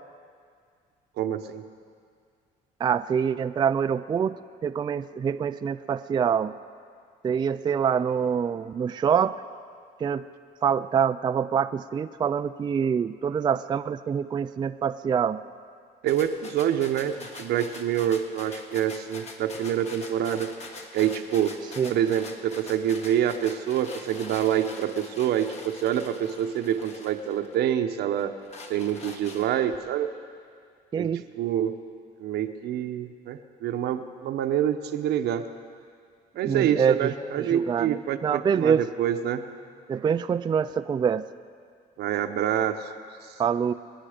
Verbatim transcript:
Como assim? Ah, você ia entrar no aeroporto, reconhecimento facial. Você ia, sei lá, no, no shopping, tinha, tava a placa escrita falando que todas as câmeras têm reconhecimento facial. Tem um episódio, né, de Black Mirror, eu acho que é assim, da primeira temporada. Aí, tipo, Sim. por exemplo, você consegue ver a pessoa, consegue dar like pra pessoa, aí tipo, você olha pra pessoa, você vê quantos likes ela tem, se ela tem muitos dislikes, sabe? Que é isso? Tipo, meio que, né, vira uma, uma maneira de segregar. Mas é isso, é, né? A gente julgar. pode Não, continuar depois, né? Depois a gente continua essa conversa. Vai, abraço. Falou.